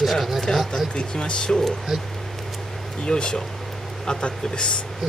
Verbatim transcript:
じゃあ、じゃあアタックいきましょう。はい。よいしょ。アタックです。よ